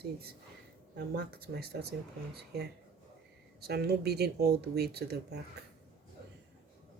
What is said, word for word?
it. I marked my starting point here, so I'm not beading all the way to the back.